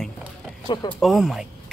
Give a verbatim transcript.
Oh my